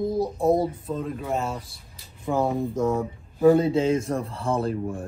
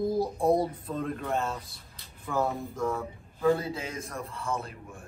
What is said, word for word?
Old photographs from the early days of Hollywood.